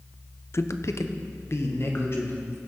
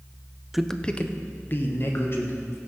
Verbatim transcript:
Should the ticket be negligent?